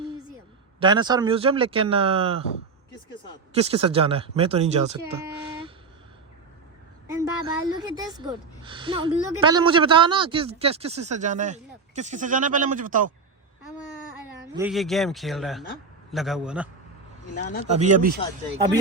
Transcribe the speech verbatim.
Museum, dinosaur museum. लेकिन किसके साथ किसके साथ जाना है? मैं तो नहीं जा सकता। And Baba, look at this good. No, look at पहले मुझे बताओ ना किस किस किस से जाना है, किस किस से जाना है पहले मुझे बताओ। ये ये गेम खेल रहा है ना, लगा हुआ ना। अभी अभी अभी